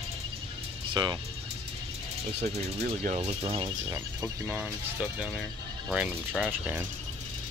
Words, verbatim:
So, looks like we really gotta look around. There's some Pokemon stuff down there. Random trash can.